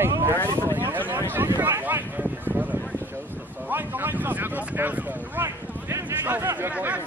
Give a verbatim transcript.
Right, go right, go right.